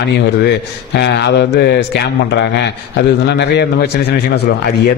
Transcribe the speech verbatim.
மானியம் வருது, அதை வந்து ஸ்கேம் பண்ணுறாங்க, அது இதெல்லாம் நிறைய இந்த மாதிரி சின்ன சின்ன விஷயங்கள்லாம் சொல்லுவாங்க. அது